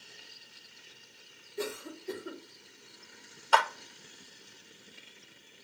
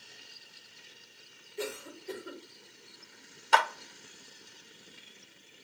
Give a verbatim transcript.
(no speech)